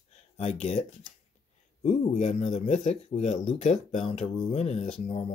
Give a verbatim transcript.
I get. Ooh, we got another mythic. We got Luca, Bound to Ruin in his normal